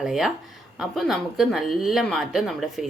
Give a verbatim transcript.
കളയുക. അപ്പോൾ നമുക്ക് നല്ല മാറ്റം നമ്മുടെ ഫേസ്